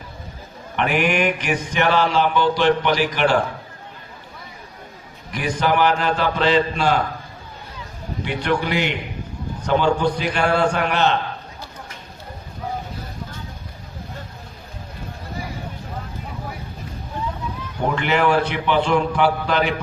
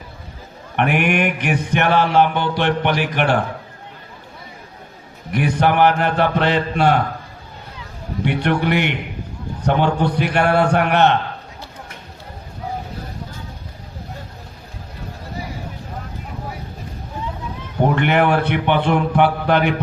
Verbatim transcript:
आणि गिस्स्याला लांबवतोय पलीकडं. गिस्सा मारण्याचा प्रयत्न. बिचुकली समोर कुस्ती करायला सांगा. पुढल्या वर्षीपासून फक्त आणि